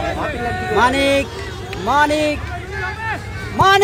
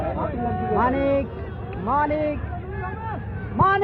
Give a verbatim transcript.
মানিক মানিক মানিক